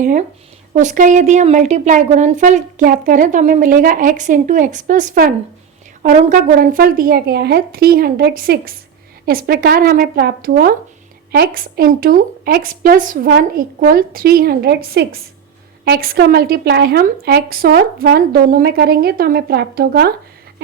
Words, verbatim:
हैं उसका यदि हम मल्टीप्लाई गुणनफल ज्ञात करें तो हमें मिलेगा x into x plus one और उनका गुणनफल दिया गया है थ्री हंड्रेड सिक्स। इस प्रकार हमें प्राप्त हुआ x into x plus one equal three hundred six. x का मल्टीप्लाई हम x और वन दोनों में करेंगे तो हमें प्राप्त होगा